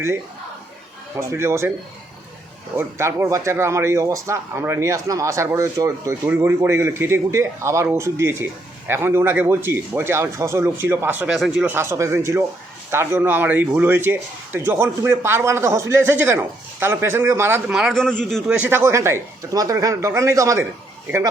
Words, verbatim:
হসপিটালে বসেন। ওর তারপর বাচ্চাটা আমার এই অবস্থা, আমরা নিয়ে আসলাম, আসার পরে তড়িঘড়ি করে এগুলো খেটে খুঁটে আবার ওষুধ দিয়েছে। এখন যে ওনাকে বলছি বলছে আমার ছশো লোক ছিল, পাঁচশো পেশেন্ট ছিল, সাতশো পেশেন্ট ছিল, তার জন্য আমার এই ভুল হয়েছে। তো যখন তুমি পারবা না তো হসপিটালে এসেছে কেন? তাহলে পেশেন্টকে মারার মারার জন্য যদি তুমি এসে থাকো এখানটায়, তো তোমার তো এখানে দরকার নেই তো আমাদের এখানকার